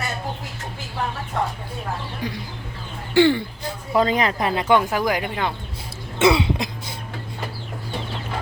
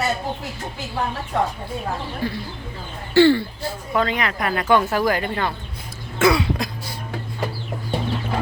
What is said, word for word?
แต่กูปิดกูปิดวางมัดจอดเขาได้ป่ะขออนุญาตผ่านนะกล้องซะเว้ยด้วยพี่น้อง